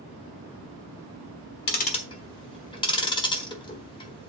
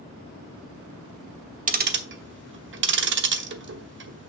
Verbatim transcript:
(no speech)